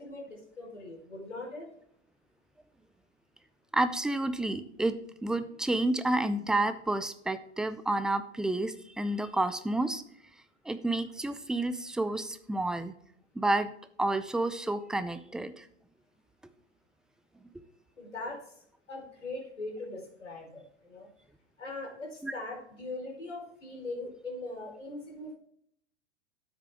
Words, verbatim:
discovery, would not it? Absolutely. It would change our entire perspective on our place in the cosmos. It makes you feel so small, but also so connected. That's a great way to describe it. You know, uh, it's that duality of feeling in uh, insignificant